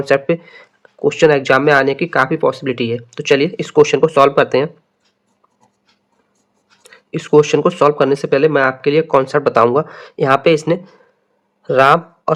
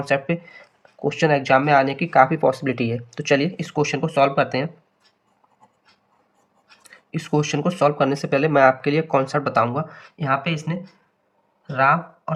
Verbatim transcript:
Concept पे question exam में आने की काफ़ी पॉसिबिलिटी है। तो चलिए इस क्वेश्चन को सॉल्व करते हैं। इस क्वेश्चन को सॉल्व करने से पहले मैं आपके लिए कॉन्सेप्ट बताऊंगा। यहाँ पे इसने राम और